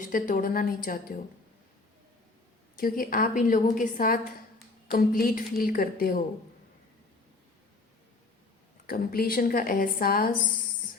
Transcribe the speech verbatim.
रिश्ते तोड़ना नहीं चाहते हो, क्योंकि आप इन लोगों के साथ कंप्लीट फील करते हो। कंप्लीशन का एहसास